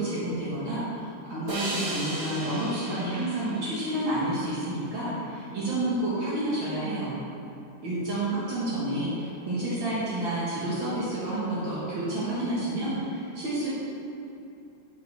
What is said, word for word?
제공되거나 광고액이 정부나 영업 시간이 항상 추진은 않을 수 있으니까 이 점은 꼭 확인하셔야 해요. 일정 확정 전에 공식 사이트나 지도 서비스로 한 번 더 교차 확인하시면 실수